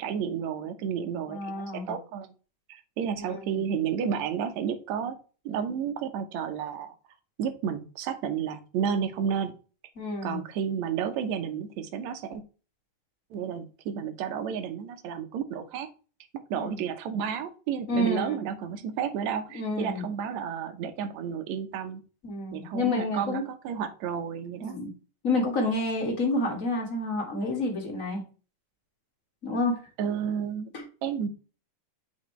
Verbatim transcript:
trải nghiệm rồi á, kinh nghiệm rồi thì nó sẽ Ờ. tốt hơn. Ý là sau khi Ừm. thì những cái bạn đó sẽ giúp có đóng cái vai trò là giúp mình xác định là nên hay không nên. Còn Ừm. khi mà đối với gia đình á thì sẽ nó sẽ nghĩa là khi mà mình trao đổi với gia đình á, nó sẽ là một cái mức độ khác. Mức độ thì Ừm. chỉ là thông báo, ví dụ tụi mình lớn mà Ừm. đâu cần phải xin phép nữa đâu, chỉ là Ừm. thông báo là, ờ, để cho mọi người yên tâm vậy Ừm, thôi, nhưng hay là mình, à, con đã cũng có kế hoạch rồi vậy đó. ừm, nhưng mình cũng cần nghe ý kiến của họ chứ ha, xem họ nghĩ gì về chuyện này. Đúng không? Ờ, em